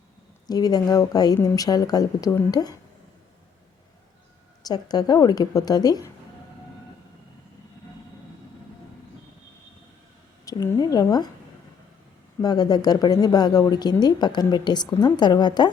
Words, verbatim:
ఈ విధంగా ఒక ఐదు నిమిషాలు కలుపుతూ ఉంటే చక్కగా ఉడికిపోతుంది. చూడండి రవ్వ బాగా దగ్గర పడింది, బాగా ఉడికింది. పక్కన పెట్టేసుకుందాం. తర్వాత